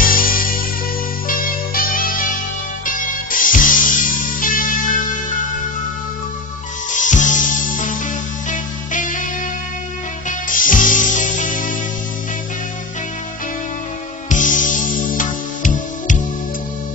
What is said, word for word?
(no speech)